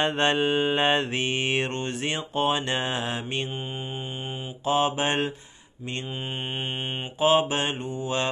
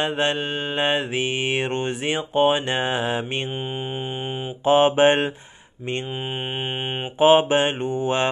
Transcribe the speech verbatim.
هذا الذي رزقنا من قبل من قبل